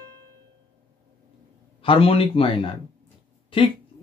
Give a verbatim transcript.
Harmonic minor. ঠিক